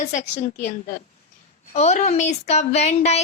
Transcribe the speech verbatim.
Section के अंदर। और हमें इसका वेन डायग्राम